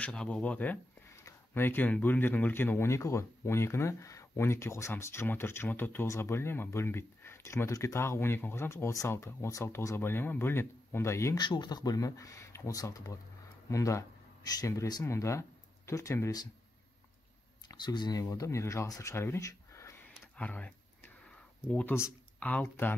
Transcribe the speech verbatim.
табуға болады, иә. Мына екеуінің бөлімдердің үлкені он екі ғой. он екіні он екіге қосамыз, жиырма төрт, жиырма төрт тоғызға бөліне ма? Бөлінбейді. жиырма төртке тағы он екіні қосамыз, отыз алты, отыз алты тоғызға бөліне ма? Бөлінеді. Онда ең кіші ортақ бөлімі отыз алты болады. Мұнда үштен біресің, мұнда төрттен біресің. сегізден не болды? Мені жалғастырып шығара берейінші. Арғай. отыз алты